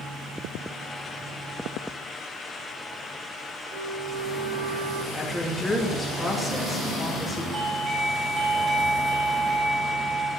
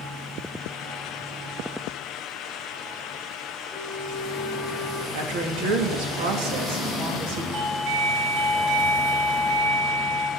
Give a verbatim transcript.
After enduring this process,